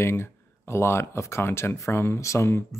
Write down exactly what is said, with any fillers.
a lot of content from some